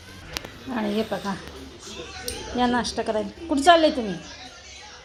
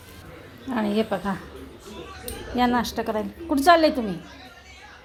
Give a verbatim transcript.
आणि हे बघा या नाश्ता करायला. कुठं चालले तुम्ही?